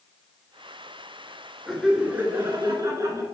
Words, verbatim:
(no speech)